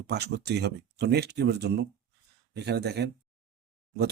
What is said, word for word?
Pass করতেই হবে। তো নেক্সট গেমের জন্য এখানে দেখেন